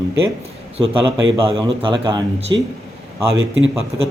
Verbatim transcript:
ఉంటే సో తల పై భాగంలో తల కాంచి ఆ వ్యక్తిని పక్కకు